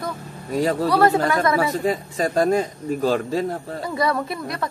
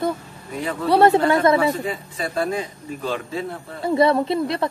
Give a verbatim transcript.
Tuh. Iya, gua, gua masih penasaran. Maksudnya setannya di gorden apa? Enggak, mungkin Hah? dia pakai